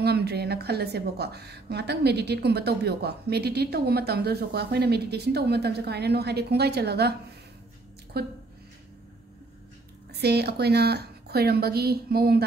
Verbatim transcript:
ngamdre na khalla se bako ngatang meditate kumba to bio ko meditate to uma tam do so ko khoina meditation to uma tam se kaina no hade khongai chalaga khut se akoina khoirambagi mawong